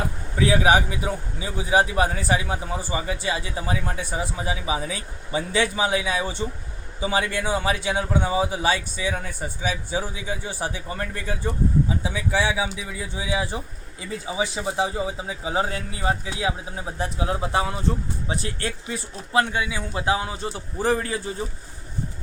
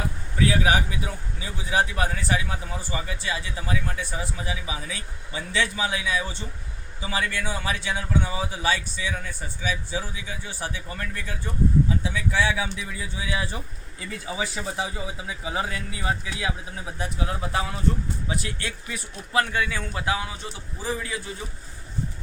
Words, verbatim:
પ્રિય ગ્રાહક મિત્રો, ન્યૂ ગુજરાતી બાંધણી સાડીમાં તમારું સ્વાગત છે। આજે તમારી માટે સરસ મજાની બાંધણી બંધેજમાં લઈને આવ્યો છું। તો મારી બહેનો, અમારી ચેનલ પર નવા હોય તો લાઇક, શેર અને સબસ્ક્રાઇબ જરૂરથી કરજો, સાથે કોમેન્ટ બી કરજો અને તમે કયા ગામથી વિડીયો જોઈ રહ્યા છો એ બી અવશ્ય બતાવજો। હવે તમને કલર રેન્જની વાત કરીએ, આપણે તમને બધા જ કલર બતાવવાનો છું, પછી એક પીસ ઓપન કરીને હું બતાવવાનો છું, તો પૂરો વિડીયો જોજો।